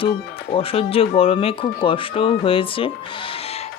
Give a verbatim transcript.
কিন্তু অসহ্য গরমে খুব কষ্টও হয়েছে।